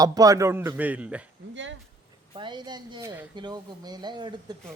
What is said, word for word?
அப்பாண்ட ஒன்றுமே இல்லை. இங்கே பதினஞ்சு கிலோவுக்கு மேலே எடுத்துட்டோம்.